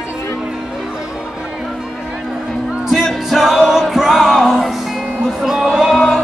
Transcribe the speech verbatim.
Tiptoe across the floor.